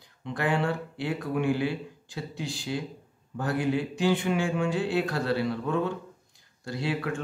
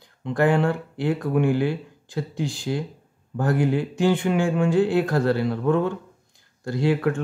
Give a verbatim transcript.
मग काय येणार, एक गुणिले छत्तीसशे भागिले तीन शून्य आहेत म्हणजे एक हजार येणार, बरोबर. तर हे कटलं